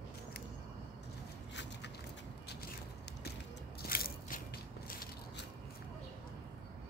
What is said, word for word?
(no speech)